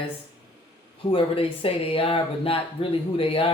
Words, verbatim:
as whoever they say they are, but not really who they are.